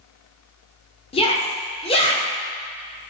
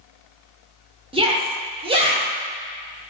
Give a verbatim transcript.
Yes! Yes!